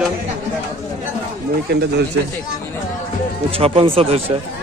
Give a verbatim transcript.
মুই কেনটা ধরছে ছপনশো ধরছে।